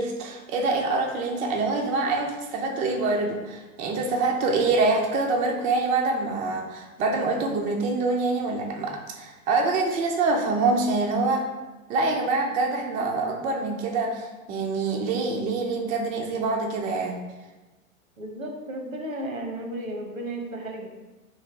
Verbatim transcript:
ايه ده، ايه القرف اللي انت اللي هو يا جماعه، ايوه انتوا استفدتوا ايه برضه؟ يعني انتوا استفدتوا ايه؟ ريحتوا كده ضميركم يعني بعد ما بعد ما قلتوا الجملتين دول يعني، ولا لا؟ ما اوقات بجد في ناس ما بفهمهمش، يعني اللي هو لا يا جماعه بجد احنا اكبر من كده. يعني ليه ليه ليه بجد نأذي بعض كده يعني؟ بالظبط، ربنا يعني عمري ربنا يصلح حالك.